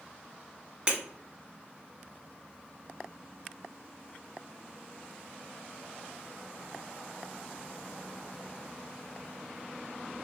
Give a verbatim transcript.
(no speech)